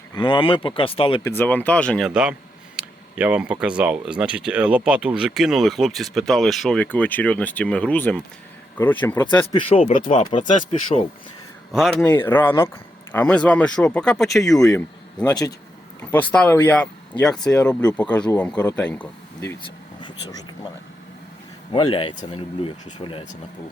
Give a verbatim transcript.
Ну а ми поки стали під завантаження, да? Я вам показав. Значить, лопату вже кинули, хлопці спитали, що в якій очередності ми грузимо. Коротше, процес пішов, братва, процес пішов. Гарний ранок. А ми з вами що? Поки почаюємо. Значить, поставив я, як це я роблю, покажу вам коротенько. Дивіться, що це вже тут в мене валяється, не люблю, як щось валяється на полу.